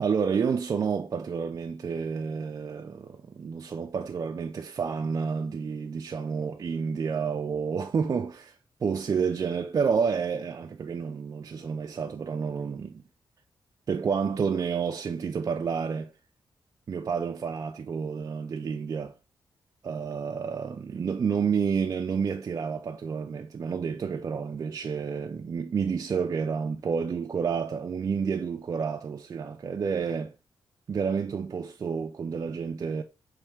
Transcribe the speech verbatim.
Allora, io non sono particolarmente, non sono particolarmente fan di, diciamo, India o posti del genere, però è, anche perché non, non ci sono mai stato, però non- per quanto ne ho sentito parlare, mio padre è un fanatico eh, dell'India, eh, no- non mi, non mi attirava particolarmente. Mi hanno detto che però invece mi, mi dissero che era un po' edulcorata, un'India edulcorata lo Sri Lanka ed è veramente un posto con della gente